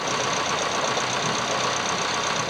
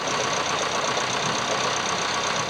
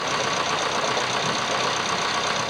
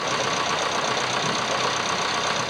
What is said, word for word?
(no speech)